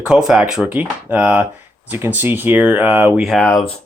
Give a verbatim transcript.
Koufax rookie. Uh, as you can see here, uh, we have